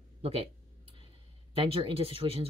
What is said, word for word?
Look at venture into situations